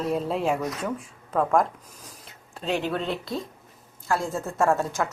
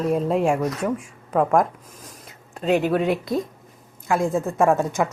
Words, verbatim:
ಎಲ್ಲ ಆಗೋದು proper ready করে রেখে খালি যাতে তাড়াতাড়ি